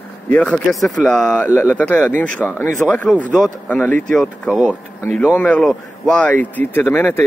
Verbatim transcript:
יהיה לך כסף לתת לילדים שלך. אני זורק לו עובדות אנליטיות קרות. אני לא אומר לו, וואי, תדמיין את